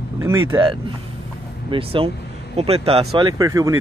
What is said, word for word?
Limited. Versão completaça. Olha que perfil bonito.